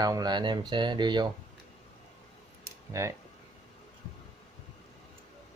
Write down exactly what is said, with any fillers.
xong là anh em sẽ đưa vô. Đấy.